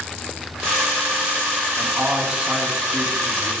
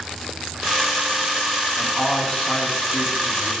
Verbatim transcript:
And I say this to you.